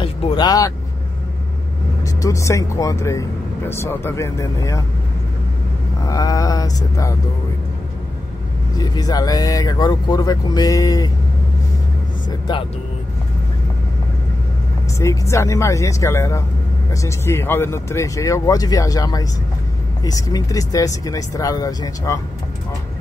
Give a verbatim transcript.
As buracos, de tudo você encontra aí. O pessoal tá vendendo aí, ó. Ah, você tá doido. Divisa alegre, agora o couro vai comer. Você tá doido. Isso aí que desanima a gente, galera. A gente que roda no trecho aí. Eu gosto de viajar, mas isso que me entristece aqui na estrada da gente, ó. Ó.